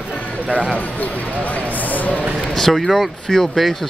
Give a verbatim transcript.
that I have. So you don't feel bass is